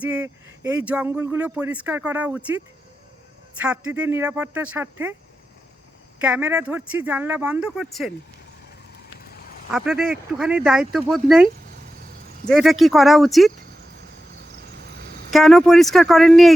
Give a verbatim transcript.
যে এই জঙ্গলগুলো পরিষ্কার করা উচিত ছাত্রীদের নিরাপত্তার স্বার্থে। ক্যামেরা ধরছি, জানলা বন্ধ করছেন। আপনাদের একটুখানি দায়িত্ববোধ নেই যে এটা কি করা উচিত? কেন পরিষ্কার করেননি?